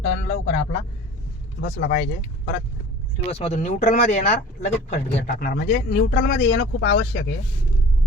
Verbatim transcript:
Turn लवकर आपला बसला पाहिजे. परत रिवर्समधून न्यूट्रलमध्ये येणार, लगेच फर्स्ट गिअर टाकणार. म्हणजे न्यूट्रलमध्ये येणं खूप आवश्यक आहे.